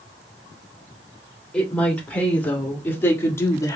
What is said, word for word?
It might pay, though, if they could do that.